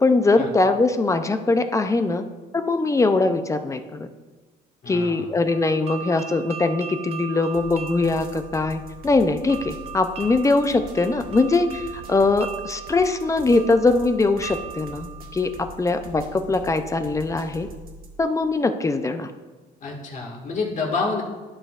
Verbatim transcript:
पण जर हं. त्यावेळेस माझ्याकडे आहे ना, तर मग मी एवढा विचार नाही करत, की हां. "अरे नाही, मग हे असं मग त्यांनी किती दिलं, मग बघूया का काय?" नाही, नाही, ठीक आहे. आप मी देऊ शकते ना. म्हणजे अ, स्ट्रेस न घेता जर मी देऊ शकते ना, की आपल्या बॅकअपला काय चाललेलं आहे, तर मग मी नक्कीच देणार. अच्छा. म्हणजे दबाव